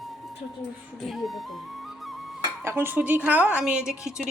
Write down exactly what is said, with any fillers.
এখন সুজি খাও, আমি এই যে খিচুড়ি